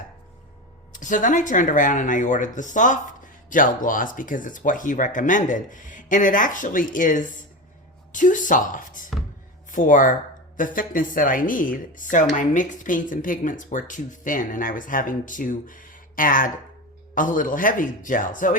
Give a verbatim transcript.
So then I turned around and I ordered the soft gel gloss because it's what he recommended. And it actually is too soft for the thickness that I need. So my mixed paints and pigments were too thin and I was having to add a little heavy gel. So